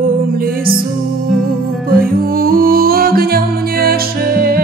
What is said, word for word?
В лесу пою огням мне шею.